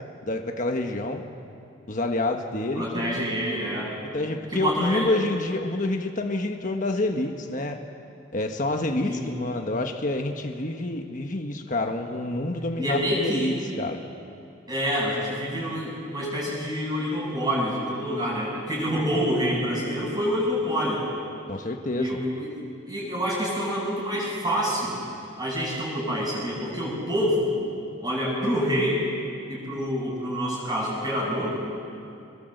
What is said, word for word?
da, daquela região, dos aliados dele, que Protege ele, é. protege, Que porque o mundo hoje em protege. dia, o mundo hoje em dia também gira em torno das elites, né? É, são as elites que Sim. mandam. Eu acho que a gente vive, vive isso, cara, um, um mundo E dominado por ali elites, que. cara. É, a gente vive num- uma espécie de oligopólio em todo lugar, né? O que derrubou o reino brasileiro foi o oligopólio. Com E certeza. eu, e- e eu acho que isso torna muito mais fácil a gestão do país, sabia? Porque o povo olha para o rei e para o, no nosso caso, o imperador,